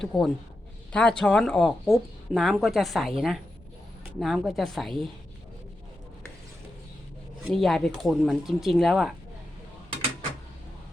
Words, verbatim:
ทุกคนถ้าช้อนออกปุ๊บน้ำก็จะใสนะน้ำก็จะใสนี่ยายไปคนมันจริงๆแล้วอ่ะ